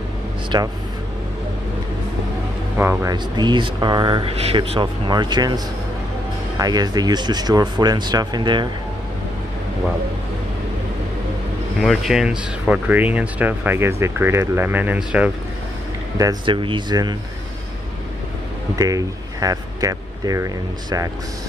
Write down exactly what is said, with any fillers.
stuff. Wow guys, these are ships of merchants. I guess they used to store food and stuff in there. Wow. Merchants for trading and stuff. I guess they traded lemon and stuff. That's the reason they have kept there in sacks.